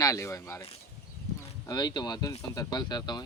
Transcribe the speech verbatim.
ના લેવાય મારે હવે એ તો વાંધો નહીં તમ તાર પલસારતા હોય